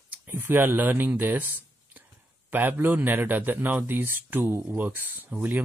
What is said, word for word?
if we are learning this, Pablo Neruda, that now these two works, William